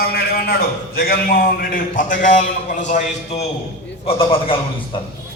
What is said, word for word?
ఏమన్నాడు? జగన్మోహన్ రెడ్డి పథకాలను కొనసాగిస్తూ కొత్త పథకాలు గురిస్తారు.